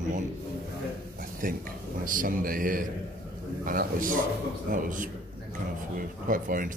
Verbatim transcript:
on, I think, on a Sunday here, and that was that was kind of we were quite far into